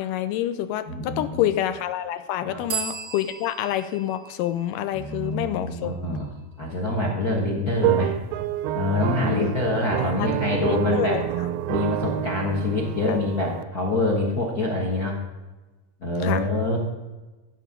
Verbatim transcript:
ยังไงนี่รู้สึกว่าก็ต้องคุยกันอะค่ะหลายๆฝ่ายก็ต้องมาคุยกันว่าอะไรคือเหมาะสมอะไรคือไม่เหมาะสมเอออาจจะต้องแบบเลือก leader ไหมเออต้องหา leader แล้วล่ะแบบที่ใครดูมันแบบมีประสบการณ์ชีวิตเยอะมีแบบ power มีพวกเยอะอะไรอย่างงี้เนาะเอค่ะอ